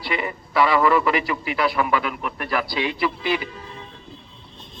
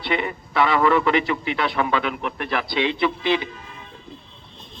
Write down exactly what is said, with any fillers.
তাড়াহুড়ো করে চুক্তিটা সম্পাদন করতে যাচ্ছে। এই চুক্তির